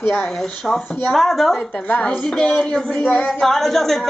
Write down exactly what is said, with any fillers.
Sciofia, sciofia. Vado? Aspetta, vai. Desiderio, Desiderio. Ah, l'ho già sentito.